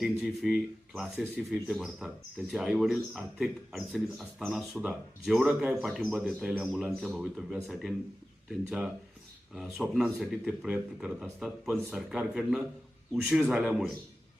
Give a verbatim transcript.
टीनची फी, क्लासेसची फी ते भरतात. त्यांचे आई वडील आर्थिक अडचणीत असताना सुद्धा जेवढं काय पाठिंबा देता येईल या मुलांच्या भवितव्यासाठी, त्यांच्या स्वप्नांसाठी ते प्रयत्न करत असतात. पण सरकारकडनं उशीर झाल्यामुळे